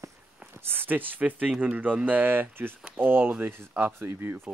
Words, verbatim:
Stitch fifteen hundred on there. Just all of this is absolutely beautiful.